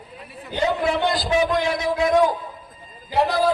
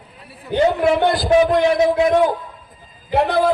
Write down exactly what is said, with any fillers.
ఎం రమేష్ బాబు యాదవ్ గారు